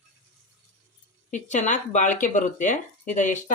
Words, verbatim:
ಇದು ಚೆನ್ನಾಗಿ ಬಾಳಿಕೆ ಬರುತ್ತೆ. ಇದು ಎಷ್ಟು